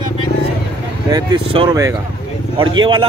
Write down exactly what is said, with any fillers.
पैंतीस सौ रुपये का। और ये वाला